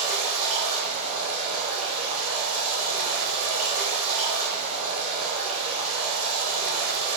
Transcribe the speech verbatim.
(no speech)